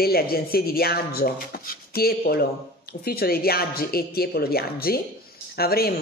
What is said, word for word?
delle agenzie di viaggio Tiepolo, Ufficio dei Viaggi e Tiepolo Viaggi. Avremo